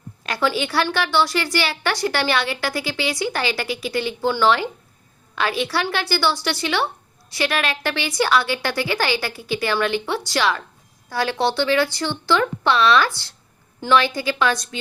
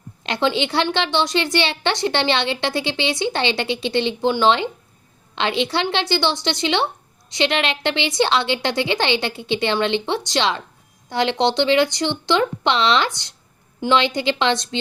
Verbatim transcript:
এখন এখানকার দশের যে একটা সেটা আমি আগেরটা থেকে পেয়েছি, তাই এটাকে কেটে লিখবো নয়। আর এখানকার যে দশটা ছিল সেটার একটা পেয়েছি আগেরটা থেকে, তাই এটাকে কেটে আমরা লিখবো চার। তাহলে কত বেরোচ্ছে উত্তর? পাঁচ। নয় থেকে পাঁচ